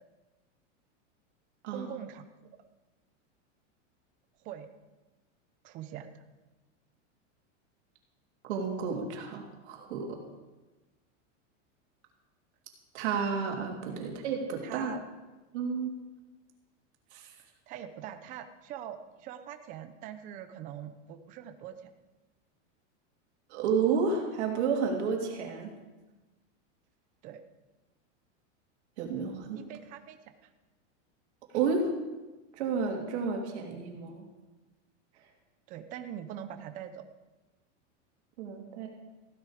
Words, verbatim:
公共场合会出现的。公共场合，它不对，它也不大，嗯，它也不大，它需要需要花钱，但是可能不不是很多钱。哦，还不用很多钱。对。有没有很？一杯咖啡钱吧。哦哟，这么这么便宜吗？对，但是你不能把它带走。不能带。